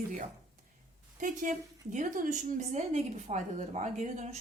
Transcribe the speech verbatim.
giriyor. Peki geri dönüşümün bize ne gibi faydaları var? Geri dönüşüm